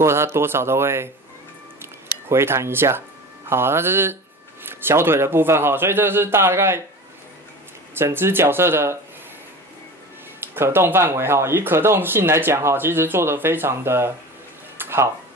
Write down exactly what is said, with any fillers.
不过它多少都会回弹一下。好，那这是小腿的部分哈，所以这是大概整只角色的可动范围哈。以可动性来讲哈，其实做得非常的好。